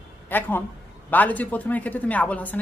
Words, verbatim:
এখন বায়োলজি প্রথমের ক্ষেত্রে তুমি আবুল হাসান